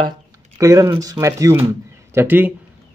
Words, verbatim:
clearance medium. Jadi